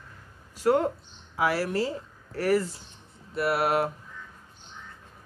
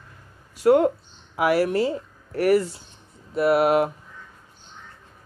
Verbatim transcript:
So I M E is the